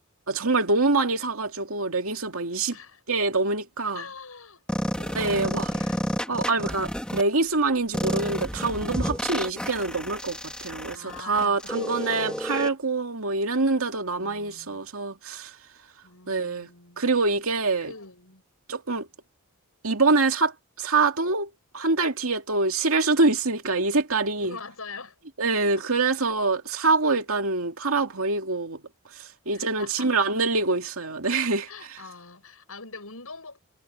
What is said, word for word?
아, 정말 너무 많이 사가지고 레깅스 막 이십 개 넘으니까 네, 막 아, 아니 그러니까 레깅스만인지 모르겠는데 다 운동 합치면 이십 개는 넘을 것 같아요. 그래서 다 당근에 팔고 뭐 이랬는데도 남아 있어서 네. 그리고 이게 음. 조금 이번에 사, 사도 한 달 뒤에 또 싫을 수도 있으니까 이 색깔이 맞아요. 네, 그래서 사고 일단 팔아버리고 이제는 짐을 안 늘리고 있어요. 네. 아, 아 근데 운동복